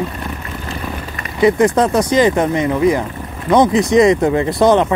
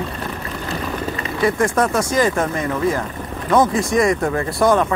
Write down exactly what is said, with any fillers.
Che testate siete almeno, via. Non chi siete, perché so la